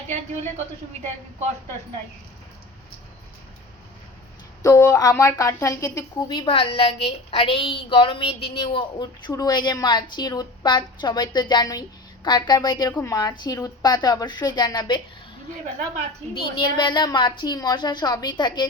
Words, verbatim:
হলে কত সুবিধা, কষ্ট নাই। তো আমার কাঁঠাল খেতে খুবই ভাল লাগে। আর এই গরমের দিনে শুরু হয়ে যায় মাছির উৎপাত, সবাই তো জানোই। কার কার বাড়িতে এরকম মাছির উৎপাত অবশ্যই জানাবে। দিনের বেলা মাছি মশা সবই থাকে,